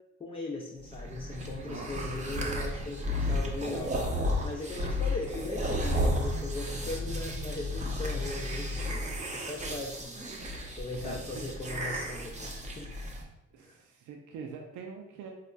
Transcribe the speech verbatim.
com ele, assim, sabe? Você encontra as coisas dele, eu achei que tava legal. Mas é que eu não falei, foi legal. Eu vou ficando na repetição dele. Então vai aproveitar as suas recomendações. Se quiser, tem um que é